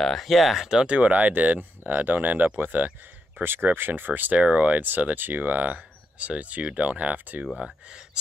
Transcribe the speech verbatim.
Uh, yeah, don't do what I did. Uh, don't end up with a prescription for steroids so that you uh, so that you don't have to uh,